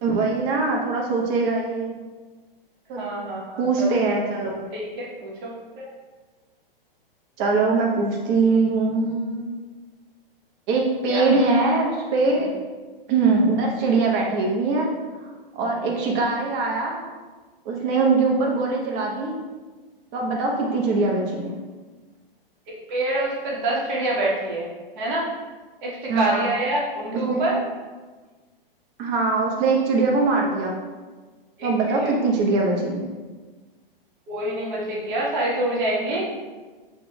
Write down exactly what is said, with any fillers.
तो वही ना, थोड़ा सोचेगा ये। तो हाँ हाँ हाँ, पूछते चलो। हैं, चलो। ठीक है, पूछो मुझसे। चलो मैं पूछती हूँ। एक क्या पेड़ है? है उस पे हम्म। दस चिड़िया बैठी हुई है, और एक शिकारी आया, उसने उनके ऊपर गोली चला दी। तो अब बताओ कितनी चिड़िया बची है? एक पेड़ है, उस पे दस चिड़िया बैठी है है ना? एक शिकारी हाँ। आया उनके उसने ऊपर। हाँ, उसने एक चिड़िया को मार दिया। तो अब एक बताओ चिड़िया को। कितनी चिड़िया बची है? कोई नहीं बचेगी यार, सारी तो उड़ जाएंगी।